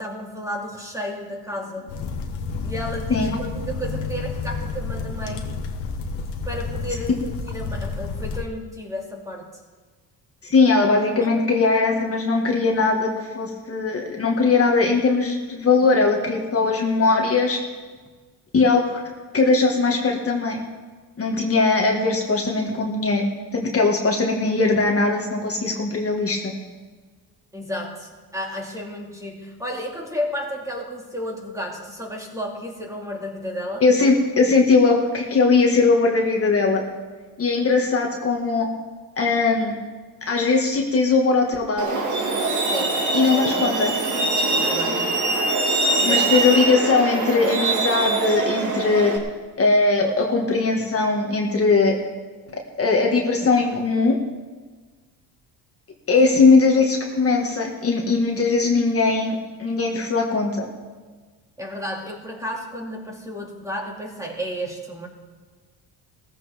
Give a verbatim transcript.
estavam a falar do recheio da casa. E ela tinha muita coisa que queria ficar com a cama da mãe para poder introduzir a mãe. Foi tão emotiva essa parte. Sim, ela basicamente queria essa, mas não queria nada que fosse. Não queria nada em termos de valor, ela queria só as memórias e algo que a deixasse mais perto da mãe. Não tinha a ver supostamente com dinheiro. Tanto que ela supostamente nem ia herdar nada se não conseguisse cumprir a lista. Exato. Ah, achei muito giro. Olha, e quando foi a parte em que ela conheceu o advogado, tu soubeste logo que ia ser o amor da vida dela? Eu senti, eu senti logo que, que ele ia ser o amor da vida dela. E é engraçado como hum, às vezes tipo, tens o amor ao teu lado e não das conta. Mas depois a ligação entre a amizade, entre uh, a compreensão, entre a, a diversão em comum, é assim muitas vezes que começa e, e muitas vezes ninguém, ninguém se dá conta. É verdade, eu por acaso quando apareceu o advogado eu pensei, é este o amor.